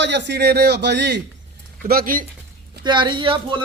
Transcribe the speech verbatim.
ਜੱਸੀ ਨੇ ਨੇ ਬਾਬਾ ਜੀ ਤੇ ਬਾਕੀ ਤਿਆਰੀ ਆ ਫੁੱਲ